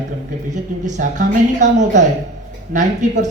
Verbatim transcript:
कार्यक्रम के पीछे, क्योंकि शाखा में ही काम होता है। Ninety percent